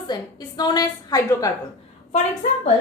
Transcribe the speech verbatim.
is known as hydrocarbon. For example,